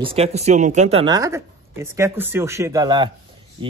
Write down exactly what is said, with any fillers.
Eles querem que o seu não canta nada, eles querem que o seu chega lá e